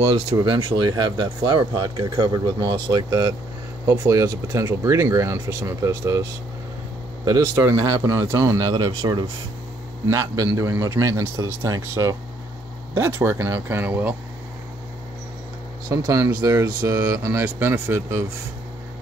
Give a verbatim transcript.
was to eventually have that flower pot get covered with moss like that, hopefully as a potential breeding ground for some Apistos. That is starting to happen on its own now that I've sort of not been doing much maintenance to this tank, so that's working out kind of well. Sometimes there's uh, a nice benefit of